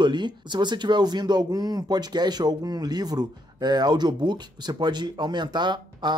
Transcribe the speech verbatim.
ali. Se você estiver ouvindo algum podcast ou algum livro, é, audiobook, você pode aumentar a